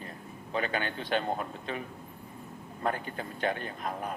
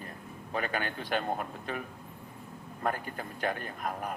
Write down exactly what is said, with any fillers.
Ya. Oleh karena itu saya mohon betul, mari kita mencari yang halal.